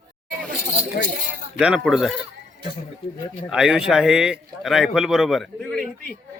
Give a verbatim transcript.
द्या ना पुढे जा. आयुष आहे रायफल बरोबर.